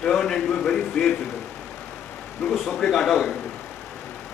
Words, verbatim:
turned into a very fair figure. लोगों सोपड़े काटा हो गया।